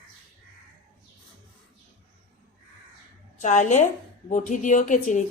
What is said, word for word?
চাইলে বটি দিয়েও কে চিনি